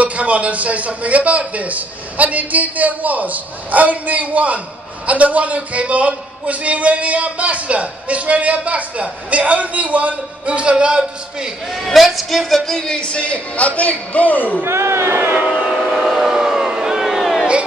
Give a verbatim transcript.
come on and say something about this. And indeed there was only one. And the one who came on was the Israeli ambassador. Israeli ambassador. The only one who was allowed to speak. Let's give the B B C a big boo.